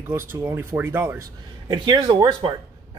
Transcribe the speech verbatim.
It goes to only forty dollars. And here's the worst part.